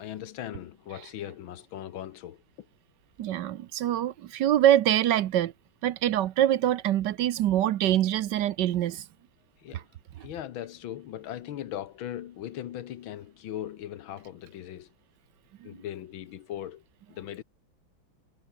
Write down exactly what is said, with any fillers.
I understand what Sia must go gone through. Yeah, so few were there like that. But a doctor without empathy is more dangerous than an illness. Yeah, yeah, that's true. But I think a doctor with empathy can cure even half of the disease been be before the medicine.